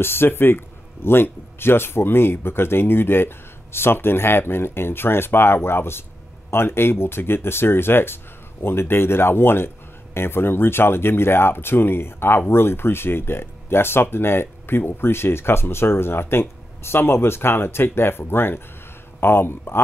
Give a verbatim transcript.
specific link just for me, because they knew that something happened and transpired where I was unable to get the Series X on the day that I wanted, and for them to reach out and give me that opportunity, I really appreciate that. That's something that people appreciate, is customer service, and I think some of us kind of take that for granted. Um,